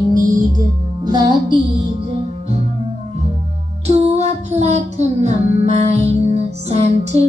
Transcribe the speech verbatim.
need the deed to a platinum mine sent to